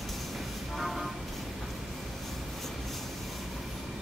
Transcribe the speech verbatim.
(no speech)